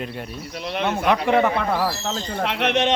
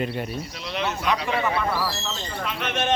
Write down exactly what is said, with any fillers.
গাড়ি